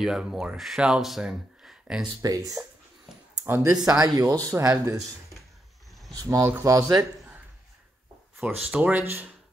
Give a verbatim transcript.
You have more shelves and, and space. On this side, you also have this small closet for storage.